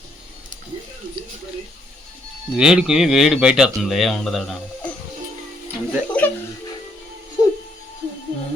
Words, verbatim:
వేడికి వేడి బయట వస్తుంది, ఉండదు అంతే.